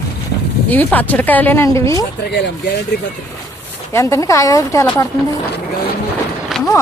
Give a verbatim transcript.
ఇవి పచ్చడికాయలేనండి ఇవి? ఎంతండి కాయ ఒకటి ఎలా పడుతుంది?